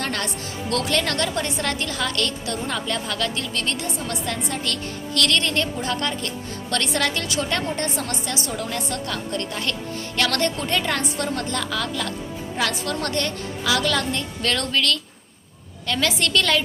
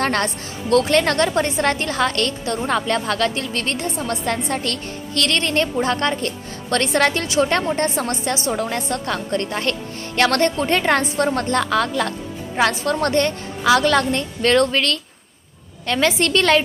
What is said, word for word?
गोखले नगर परिसरातील हा एक तरुण आपल्या भागातील विविध समस्यांसाठी हिरिरीने पुढाकार घेत परिसरातील छोट्या मोठ्या समस्या सोडवण्याचं काम करीत आहे। यामध्ये कुठे ट्रान्सफर मधला आग लाग ट्रान्सफर मध्ये आग लागणे, वेळोवेळी एमएसईबी लाईट